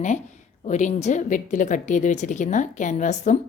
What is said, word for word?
പിന്നെ ഒരു inch വിഡ്ത്തിൽ cut ചെയ്ത് വെച്ചിരിക്കുന്ന ക്യാൻവാസും